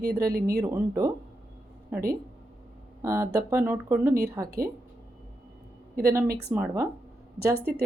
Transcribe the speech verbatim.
ಇದರಲ್ಲಿ ನೀರು ಉಂಟು ನೋಡಿ, ದಪ್ಪ ನೋಡಿಕೊಂಡು ನೀರು ಹಾಕಿ ಇದನ್ನು ಮಿಕ್ಸ್ ಮಾಡುವ. ಜಾಸ್ತಿ